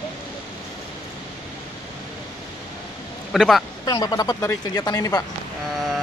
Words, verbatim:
Udah Pak, apa yang Bapak dapat dari kegiatan ini Pak? Uh,